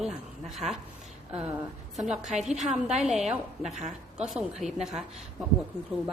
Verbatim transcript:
หลังนะคะสำหรับใครที่ทำได้แล้วนะคะก็ส่งคลิปนะคะมาอวดคุณครู